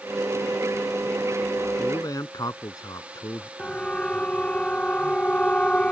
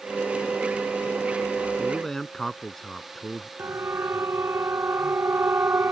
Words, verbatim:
Old Lamb Coffee Shop.